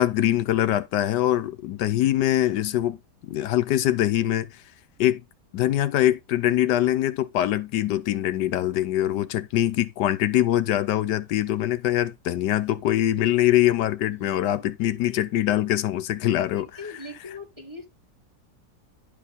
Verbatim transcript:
Green colour आता है, और दही में जैसे वो हल्के से दही में एक धनिया का एक डंडी डालेंगे तो पालक की दो तीन डंडी डाल देंगे, और वो चटनी की क्वांटिटी बहुत ज्यादा हो जाती है। तो मैंने कहा यार धनिया तो कोई मिल नहीं रही है मार्केट में, और आप इतनी इतनी चटनी डाल के समोसे खिला रहे हो। लेकिन लेकिन वो टेस्ट